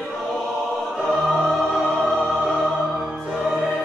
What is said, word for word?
(no speech)